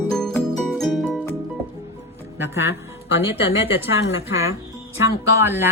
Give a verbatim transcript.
นะคะตอนนี้อาจารย์แม่จะชั่งนะคะชั่งก้อนแล้ว